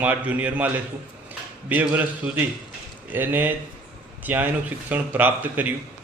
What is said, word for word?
Smart જુનિયરમાં લેશું. બે વર્ષ સુધી એને ત્યાં એનું શિક્ષણ પ્રાપ્ત કર્યું.